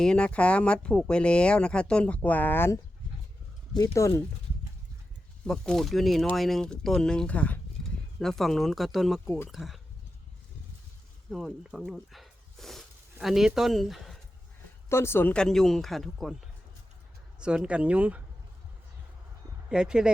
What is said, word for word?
นี่นะคะมัดผูกไว้แล้วนะคะ ต้นผักหวานมีต้นมะกรูดอยู่นี่น้อยหนึ่งต้นหนึ่งค่ะแล้วฝั่งโน้นก็ต้นมะกรูดค่ะโน่นฝั่งโน้นอันนี้ต้นต้นสนกันยุงค่ะทุกคนสนกันยุงเดี๋ยวที่